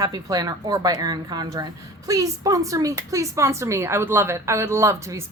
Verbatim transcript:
Happy Planner or by Erin Condren. Please sponsor me. Please sponsor me. I would love it. I would love to be sponsored.